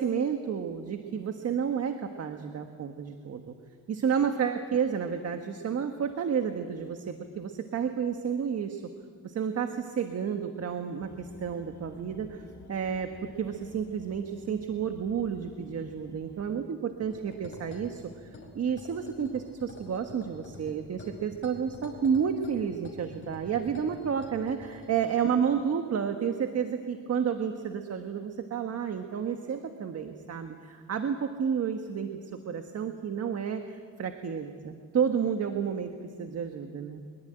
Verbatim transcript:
de que você não é capaz de dar conta de tudo. Isso não é uma fraqueza, na verdade, isso é uma fortaleza dentro de você, porque você está reconhecendo isso. Você não está se cegando para uma questão da tua vida, é, porque você simplesmente sente o orgulho de pedir ajuda. Então é muito importante repensar isso. E se você tem pessoas que gostam de você, eu tenho certeza que elas vão estar muito felizes em te ajudar. E a vida é uma troca, né? É, é uma mão dupla. Eu tenho certeza que quando alguém precisa da sua ajuda, você está lá. Então receba também, sabe? Abre um pouquinho isso dentro do seu coração, que não é fraqueza. Todo mundo em algum momento precisa de ajuda, né?